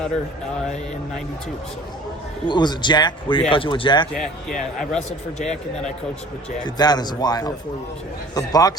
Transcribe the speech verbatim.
uh, in ninety-two. So. Was it Jack? Were you yeah. coaching with Jack? Jack, yeah. I wrestled for Jack, and then I coached with Jack. Dude, that for, is wild. For four years, yeah. The Bucks